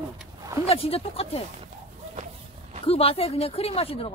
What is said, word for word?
그러니까 진짜 똑같아. 그 맛에 그냥 크림 맛이 들어가.